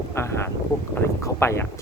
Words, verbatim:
อาหารพวกอะไรเข้าไปอ่ะ